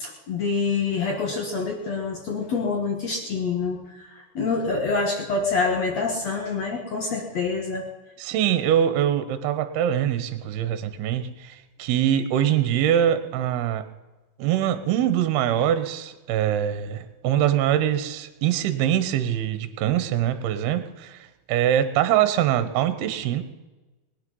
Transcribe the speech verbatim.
de reconstrução de trânsito, um tumor no intestino. Eu, eu acho que pode ser a alimentação, né? Com certeza. Sim, eu, eu, eu tava até lendo isso, inclusive, recentemente, que hoje em dia a, uma, um dos maiores, é, uma das maiores incidências de, de câncer, né, por exemplo, é, tá relacionado ao intestino